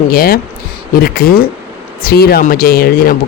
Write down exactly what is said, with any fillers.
இங்கே இருக்குது. ஸ்ரீராம ஜெயம் எழுதின புக்